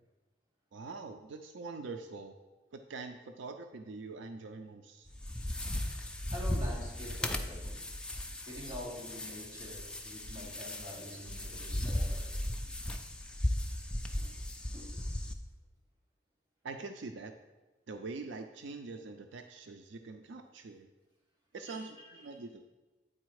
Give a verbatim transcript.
Wow, that's wonderful. What kind of photography do you enjoy most? I love landscape photography. Getting out into nature with my camera is incredibly satisfying. I can see that. The way light changes and the textures you can capture. It sounds very meditative.